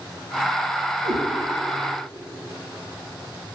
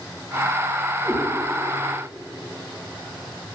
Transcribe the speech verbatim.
(no speech)